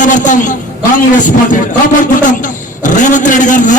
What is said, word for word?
Congress party కాపాడుకుంటాం. Revanth Reddy గారు